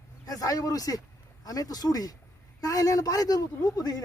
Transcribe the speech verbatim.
যাই বলছি আমি তো চুরি না এলে বাড়িতে মতো লোক দিই